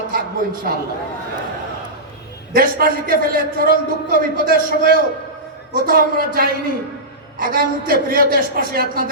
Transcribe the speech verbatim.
থাকবো ইনশাআল্লাহ। দেশবাসীকে ফেলে চরম দুঃখ বিপদের সময়ও কোথাও আমরা যাইনি। আগামীতে প্রিয় দেশবাসী আপনাদের